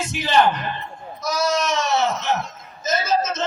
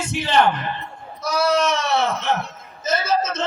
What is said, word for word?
ছিলাম। ও এইটা তো